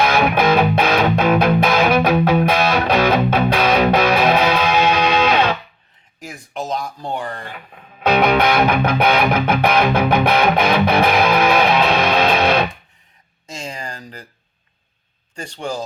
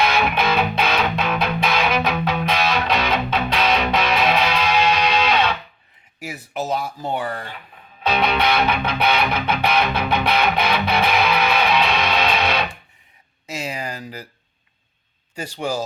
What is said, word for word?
is a lot more and this will